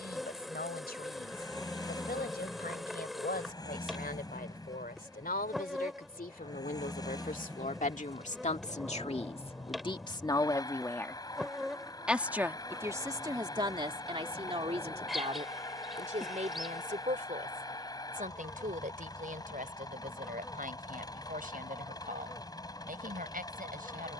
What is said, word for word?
full of snow and trees. The village of Fern Camp was a place surrounded by the forest, and all the visitor could see from the windows of our first floor bedroom were stumps and trees, with deep snow everywhere. Estra, if your sister has done this, and I see no reason to doubt it, then she has made man superfluous. Something, too, that deeply interested the visitor at Pine Camp before she undid her call, making her exit as she had